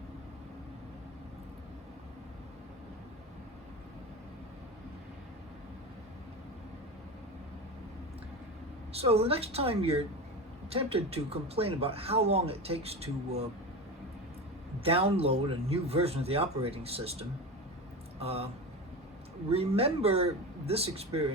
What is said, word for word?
So the next time you're tempted to complain about how long it takes to uh, download a new version of the operating system, uh, remember this experience.